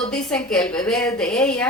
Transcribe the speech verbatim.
Dicen que el bebé es de ella.